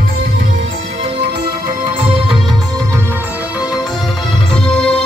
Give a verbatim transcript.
(no speech)